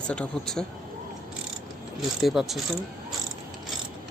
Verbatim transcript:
Setup হচ্ছে, দেখতেই পাচ্ছেন।